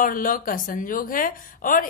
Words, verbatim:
और ल का संयोग है और